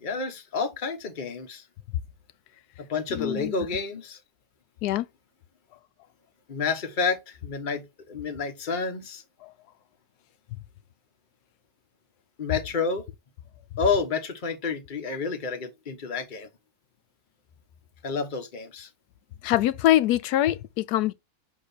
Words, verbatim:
Yeah, there's all kinds of games. A bunch of the Mm, Lego games, yeah. Mass Effect, Midnight Midnight Suns, Metro. Oh, Metro twenty thirty-three. I really gotta get into that game. I love those games. Have you played Detroit Become?